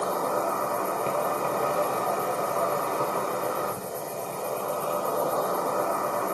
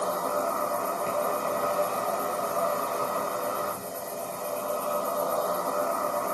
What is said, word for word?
(no speech)